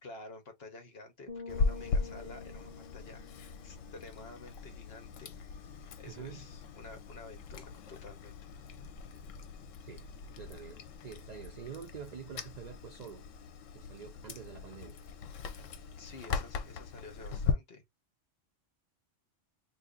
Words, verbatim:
Claro, en pantalla gigante, porque era una mega sala, era una pantalla extremadamente gigante. Eso es una, una aventura, totalmente. Sí, yo también. Sí, está bien. Sí, la última película que fue a ver fue Solo, que salió antes de la pandemia. Sí, esa, esa salió hace bastante.